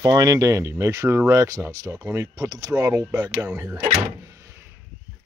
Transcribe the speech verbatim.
fine and dandy. Make sure the rack's not stuck. Let me put the throttle back down here.